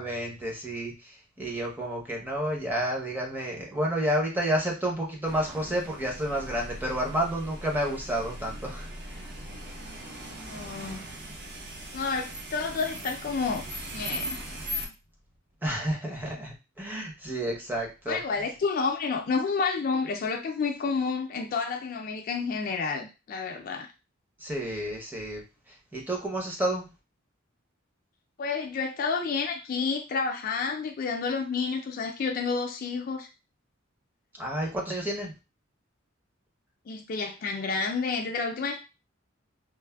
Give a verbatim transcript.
Exactamente, sí. Y yo como que no, ya díganme, bueno, ya ahorita ya acepto un poquito más José porque ya estoy más grande, pero Armando nunca me ha gustado tanto. No, no, todos están como... eh, Sí, pero exacto. igual es tu nombre, no, no es un mal nombre, solo que es muy común en toda Latinoamérica en general, la verdad. Sí, sí. ¿Y tú cómo has estado? Pues yo he estado bien aquí trabajando y cuidando a los niños. Tú sabes que yo tengo dos hijos. Ay, ¿cuántos años tienen? Este ya están grandes. Desde la última vez